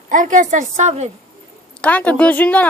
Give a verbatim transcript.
Arkadaşlar sabredin. Kanka gözünden